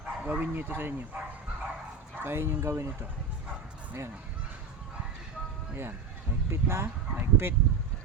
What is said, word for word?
gawin nyo ito sa inyo. Kaya nyo gawin ito. Ayan. Ayan. Mahigpit na. Mahigpit.